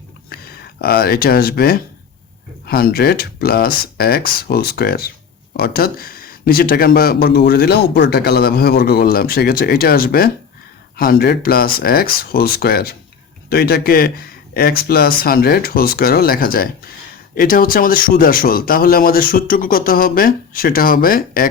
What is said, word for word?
আর এটা আসবে hundred plus x whole square, অর্থাৎ নিচেরটাকে আমরা বর্গ করে দিলাম, উপরেরটাকে আলাদাভাবে বর্গ করলাম, সেক্ষেত্রে এটা আসবে hundred plus x whole square. তো এটাকে এক্স প্লাস হান্ড্রেড হোল স্কোয়ারও লেখা যায়। এটা হচ্ছে আমাদের সুদ আসল। তাহলে আমাদের সূত্রক কত হবে? সেটা হবে